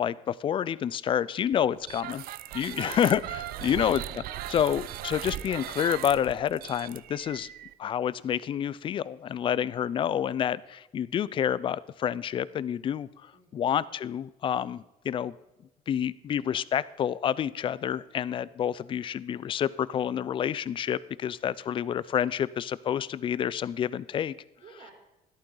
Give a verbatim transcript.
like, before it even starts, you know it's coming. You you know it's co so so just being clear about it ahead of time that this is how it's making you feel and letting her know and that you do care about the friendship and you do want to, um, you know, be be respectful of each other and that both of you should be reciprocal in the relationship because that's really what a friendship is supposed to be. There's some give and take.